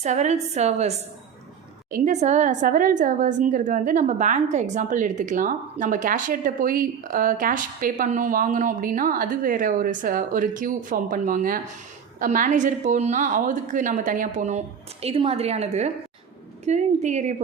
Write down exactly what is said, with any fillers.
several servers. இந்த ச several சர்வர்ஸுங்கிறது வந்து நம்ம பேங்க் எக்ஸாம்பிள் எடுத்துக்கலாம். நம்ம கேஷியர்கிட்ட போய் கேஷ் பே பண்ணணும் வாங்கணும் அப்படின்னா அது வேறு ஒரு ச ஒரு க்யூ ஃபார்ம் பண்ணுவாங்க. மேனேஜர் போகணுன்னா அதுக்கு நம்ம தனியாக போகணும். இது மாதிரியானது. க்யூயிங் தியரி